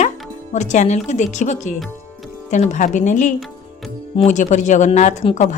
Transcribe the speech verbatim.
मोर channel को देखिबो किए तेणु भाविनेली मु जेपरि जगन्नाथ